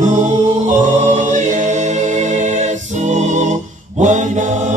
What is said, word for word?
Oh, Yesu, Bwana